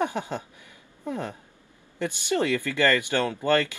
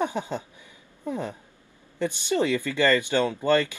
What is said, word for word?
Ha ha ha. It's silly if you guys don't like